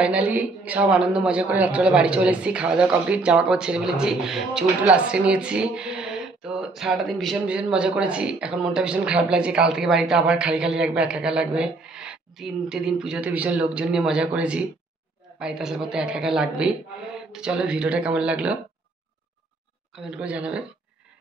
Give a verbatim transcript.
Finally সব আনন্দ মজা করে রাত্রেবেলা বাড়ি চলে এসেছি, খাওয়া দাওয়া কমপ্লিট, জামা কাপড় ছেড়ে ফেলেছি, চুল টুল আশ্রয় নিয়েছি। তো সারাটা দিন ভীষণ ভীষণ মজা করেছি। এখন মনটা ভীষণ খারাপ লাগছে, কাল থেকে বাড়িতে আবার খালি খালি লাগবে, একা একা লাগবে। তিনটে দিন পুজোতে ভীষণ লোকজন নিয়ে মজা করেছি, বাড়িতে আসার পর তো একা একা লাগবেই। তো চলো ভিডিওটা কেমন লাগলো কমেন্ট করে জানাবে।